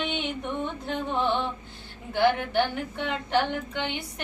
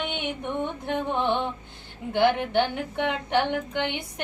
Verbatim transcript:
दूध हो गर्दन कटल कैसे